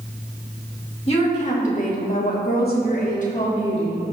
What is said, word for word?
You are captivated by what girls of your age call beauty.